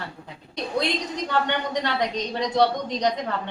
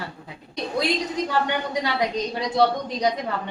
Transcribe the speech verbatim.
শান্ত থাকে। ওই দিকে যদি ভাবনার মধ্যে না থাকে, এবারে যত দিক আছে ভাবনা